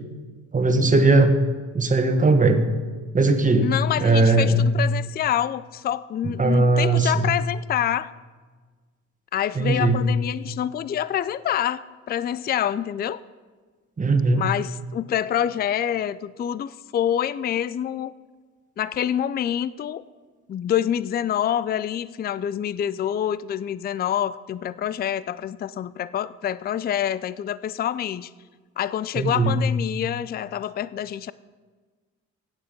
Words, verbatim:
talvez não seria, não sairia tão bem. Mas aqui... Não, mas a gente é... fez tudo presencial, só no ah, tempo de sim. apresentar. Aí Entendi. Veio a pandemia, a gente não podia apresentar presencial, entendeu? Uhum. Mas o pré-projeto, tudo foi mesmo naquele momento, dois mil e dezenove, ali, final de dois mil e dezoito, dois mil e dezenove, tem o pré-projeto, a apresentação do pré-projeto, aí tudo é pessoalmente. Aí quando chegou Entendi. A pandemia, já estava perto da gente